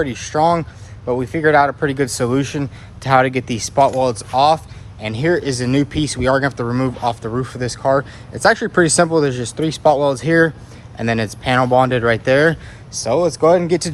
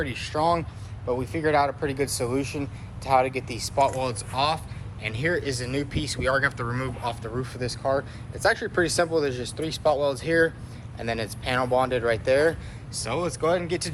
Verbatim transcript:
pretty strong, but we figured out a pretty good solution to how to get these spot welds off. And here is a new piece we are gonna have to remove off the roof of this car. It's actually pretty simple. There's just three spot welds here, and then it's panel bonded right there. So let's go ahead and get to